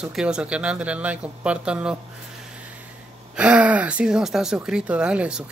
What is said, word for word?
Suscríbanse al canal, denle like, compártanlo. Ah, si no estás suscrito, dale suscríbete.